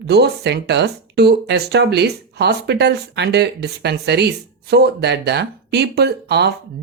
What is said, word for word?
those centers to establish hospitals and dispensaries so that the people of